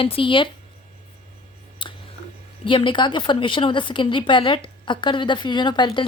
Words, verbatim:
and see here ये हमने कहा कि formation of the secondary palate occur with the fusion of palatal